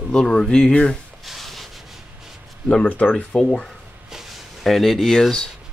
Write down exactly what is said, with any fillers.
A little review here, number thirty-four, and it is